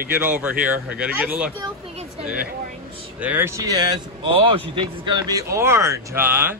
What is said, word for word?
Get over here. I gotta get I a look. I still think it's gonna there. be orange. There she is. Oh, she thinks it's gonna be orange, huh?